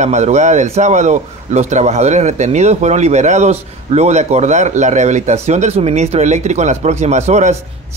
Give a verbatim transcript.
La madrugada del sábado, los trabajadores retenidos fueron liberados luego de acordar la rehabilitación del suministro eléctrico en las próximas horas.